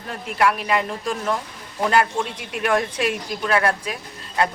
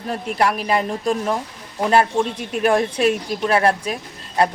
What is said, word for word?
রাজনৈতিক আঙিনায় নতুন নয়, ওনার পরিচিতি রয়েছে এই ত্রিপুরা রাজ্যে।